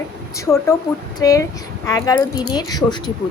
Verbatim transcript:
ছোট পুত্রের এগারো দিনের ষষ্ঠী পুজো।